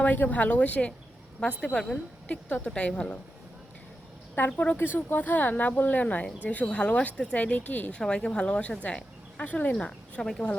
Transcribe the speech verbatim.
সবাইকে ভালোবেসে বাঁচতে পারবেন ঠিক ততটাই ভালো। তারপরও কিছু কথা না বললেও নয় যে ভালোবাসতে চাইলে কি সবাইকে ভালোবাসা যায়, আসলে না, সবাইকে ভালো